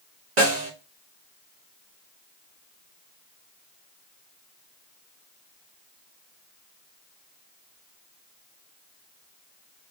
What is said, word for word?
(no speech)